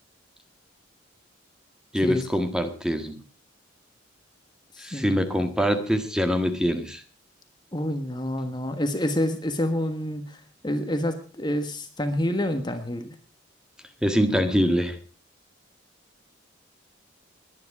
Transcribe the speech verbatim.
Quieres Sí, compartir. Si sí. me compartes, ya no me tienes. Uy, no, no. Es- Ese es, ese es un. Es, esa- ¿es tangible o intangible? Es intangible.